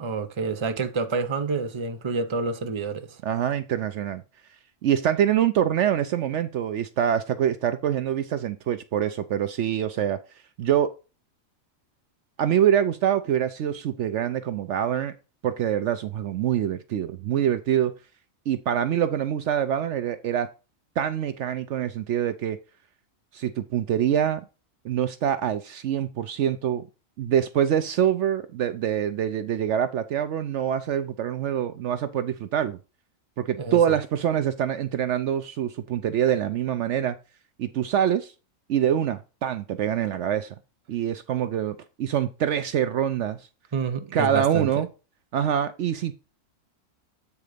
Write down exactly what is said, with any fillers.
Ok, o sea que el top quinientos sí incluye todos los servidores. Ajá, internacional. Y están teniendo un torneo en este momento y está, está, co- está recogiendo vistas en Twitch por eso, pero sí, o sea, yo, a mí me hubiera gustado que hubiera sido súper grande como Valorant, porque de verdad es un juego muy divertido, muy divertido. Y para mí lo que no me gustaba de Valorant era, era tan mecánico en el sentido de que si tu puntería no está al cien por ciento después de Silver, de, de, de- de llegar a Plateado, bro, no vas a encontrar un juego, no vas a poder disfrutarlo. Porque todas las Exacto. personas están entrenando su, su puntería de la misma manera y tú sales y de una, ¡pam!, te pegan en la cabeza. Y es como que, y son trece rondas Ujú, es cada bastante. uno, ajá, y si